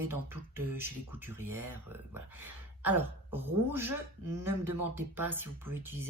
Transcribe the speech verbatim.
dans toutes, euh, chez les couturières. Euh, voilà. Alors, rouge, ne me demandez pas si vous pouvez utiliser